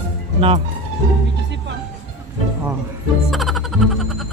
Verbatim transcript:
No. Oh.